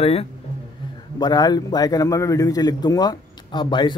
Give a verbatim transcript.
रहे हैं। बहरहाल भाई का नंबर मैं वीडियो नीचे लिख दूंगा, आप भाई से